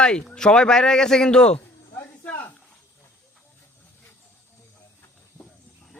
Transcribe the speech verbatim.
ভাই সবাই বাইরে গেছে কিন্তু